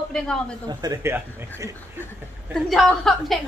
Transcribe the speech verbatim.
अपने गांव में तुम। अरे यार तुम जाओ अपने